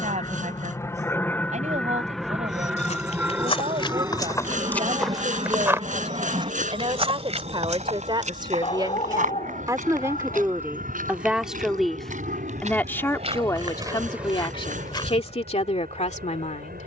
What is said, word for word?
tab in my phone. I knew a whole ton of it. It was all good stuff, stuff you could really imagine, and now it has its power to its atmosphere of the uncanny. Plasma of incredulity, a vast relief, and that sharp joy which comes of reaction chased each other across my mind.